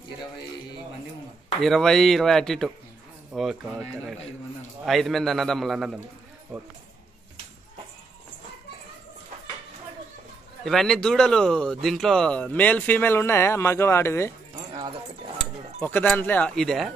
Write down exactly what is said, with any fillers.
ఇరవై ఇరవై అటు ఇటు ఓకే ఓకే రైట్ ఐదు మంది అన్నదమ్ములు అన్నదమ్ములు ఓకే ఇవన్నీ దూడలు దీంట్లో మేల్ ఫీమేల్ ఉన్నాయా మగవాడివి ఒక్క దాంట్లో ఇదే